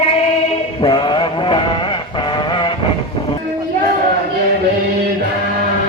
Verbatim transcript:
(no speech)